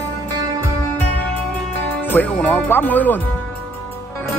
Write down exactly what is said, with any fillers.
Phễu của nó quá mới luôn.